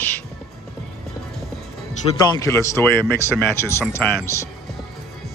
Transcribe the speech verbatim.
match. It's redonkulous the way it mix and matches sometimes.